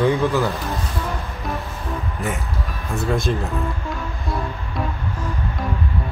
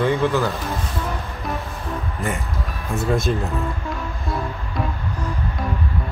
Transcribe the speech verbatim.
そういうことだね。恥ずかしいから